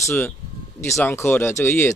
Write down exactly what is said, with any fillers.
是第三颗的这个叶